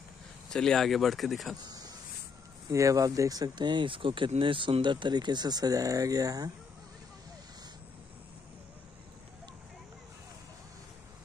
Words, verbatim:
चलिए आगे बढ़ के दिखा। ये अब आप देख सकते हैं इसको कितने सुंदर तरीके से सजाया गया है।